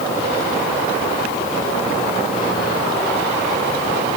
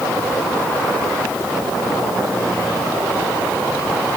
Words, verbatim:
(no speech)